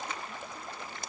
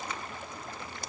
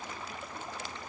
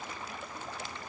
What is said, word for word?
(no speech)